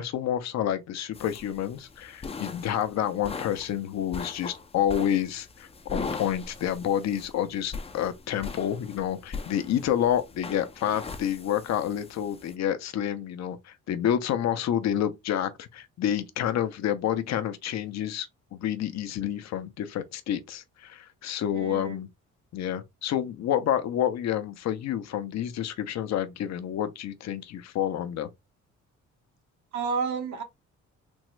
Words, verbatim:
So more so like the superhumans, you have that one person who is just always on point. Their bodies are just a temple, you know. They eat a lot, they get fat, they work out a little, they get slim, you know. They build some muscle, they look jacked. They kind of, their body kind of changes really easily from different states. So, um, yeah. So what about, what, um, for you, from these descriptions I've given, what do you think you fall under? Um,